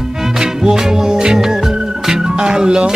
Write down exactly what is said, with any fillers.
Whoa, I love